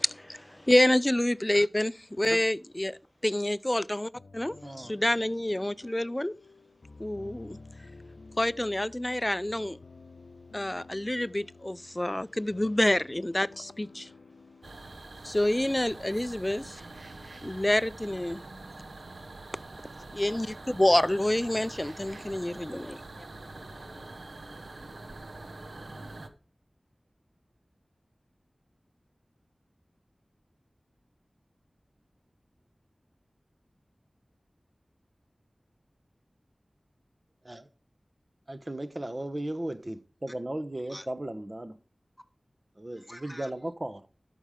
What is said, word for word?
yena ci lui play ben we tenye chol tong na sudan ni yo ci lel won ku koy ton yaltina iran non uh, a little bit of uh, could be bear in that speech so in Elizabeth lertini yen yit ko bor loy mention tan kene yir joni I can make it over you with it. Take an old gay problem that. We jalan ko ko.